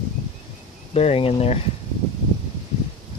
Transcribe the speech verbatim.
bearing in there.